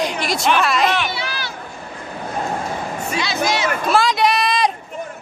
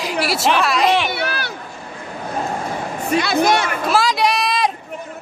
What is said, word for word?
You can try. That's it. Come on, Dad.